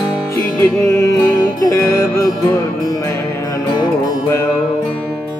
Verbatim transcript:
She didn't have a good man or well.